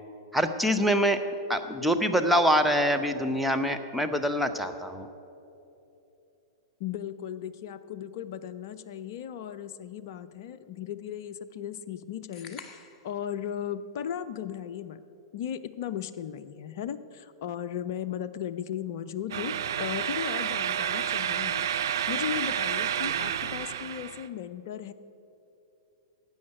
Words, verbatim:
हर चीज़ में मैं जो भी बदलाव आ रहा है अभी दुनिया में, मैं बदलना चाहता हूँ। बिल्कुल, देखिए आपको बिल्कुल बदलना चाहिए और सही बात है, धीरे-धीरे ये सब चीज़ें सीखनी चाहिए और पर आप घबराइए मत, ये इतना मुश्किल नहीं है, है ना? और मैं मदद करने के लिए मौजूद हूँ। अ, थोड़ी और जानकारी चाहूँगी। मुझे ये बताइए कि आपके पास कोई ऐसे मेंटर है